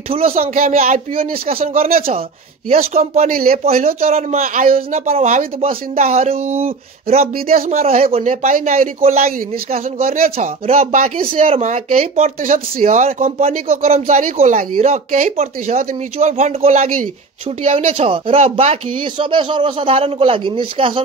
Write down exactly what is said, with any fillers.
ठूलो संख्यामा आईपीओ निष्कासन गर्नेछ। यस कम्पनीले पहिलो चरणमा आयोजना प्रभावित बासिन्दाहरू र विदेशमा रहेको नेपाली नागरिकको लागि निष्कासन गर्नेछ र बाँकी शेयरमा केही प्रतिशत शेयर कम्पनीको कर्मचारीको लागि र केही प्रतिशत म्युचुअल फन्डको लागि छुट्याउनेछ र बाँकी सबै सर्वसाधारणको लागि निष्कासन